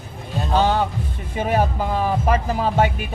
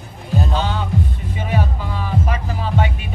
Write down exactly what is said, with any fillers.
Ayan, oh. Uh, sisiroy at mga part ng mga bike dito